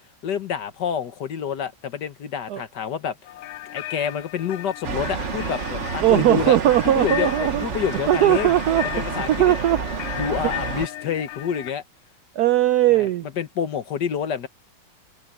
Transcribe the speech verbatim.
เริ่มด่าพ่อของโคดี้โรดละแต่ประเด็นคือด่าถากถามว่าแบบไอ้แกมันก็เป็นลูกนอกสมรสอะพูดแบบแบบพูดเดียวพูดประโยคเดียวกันเลยเป็นภาษาอังกฤษกูอ่ะมิสเทคกูพูดอย่างเงี้ยเอ้ยมันเป็นปมของโคดี้โรดแหละนะ